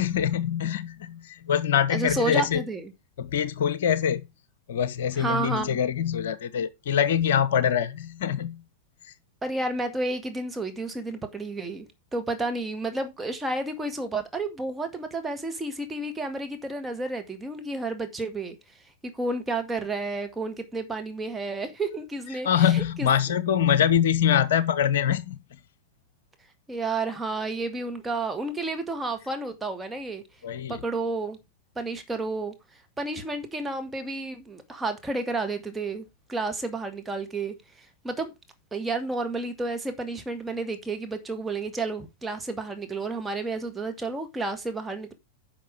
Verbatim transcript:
बस नाटक ऐसे सो करते थे ऐसे, जाते थे। पेज खोल के ऐसे, बस ऐसे हाँ मुंडी हाँ। नीचे करके सो जाते थे कि लगे कि हाँ पढ़ रहा है। पर यार मैं तो एक ही दिन सोई थी, उसी दिन पकड़ी गई। तो पता नहीं, मतलब शायद ही कोई सो पाता। अरे बहुत, मतलब ऐसे सीसीटीवी कैमरे की तरह नजर रहती थी उनकी हर बच्चे पे, कि कौन क्या कर रहा है, कौन कितने पानी में है किसने किस। मास्टर को मजा भी तो इसी में आता है, पकड़ने में। यार हाँ, ये भी उनका, उनके लिए भी तो हाँ फन होता होगा ना ये। वही। पकड़ो, पनिश करो, पनिशमेंट के नाम पे भी हाथ खड़े करा देते थे क्लास से बाहर निकाल के। मतलब यार नॉर्मली तो ऐसे पनिशमेंट मैंने देखी है कि बच्चों को बोलेंगे चलो क्लास से बाहर निकलो, और हमारे में ऐसा होता था चलो क्लास से बाहर निकलो,